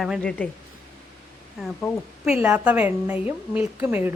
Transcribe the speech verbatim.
വേണ്ടിയിട്ടേ അപ്പോൾ ഉപ്പില്ലാത്ത വെണ്ണയും മിൽക്ക് മെയ്ഡും